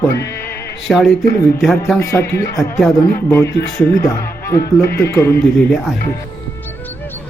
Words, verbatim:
पण शाळेतील विद्यार्थ्यांसाठी अत्याधुनिक भौतिक सुविधा उपलब्ध करून दिलेल्या आहेत.